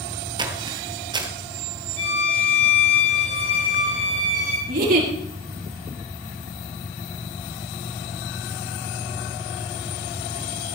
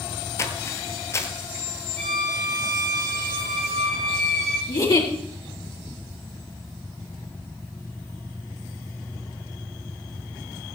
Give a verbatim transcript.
(no speech)